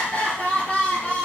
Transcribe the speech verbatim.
(no speech)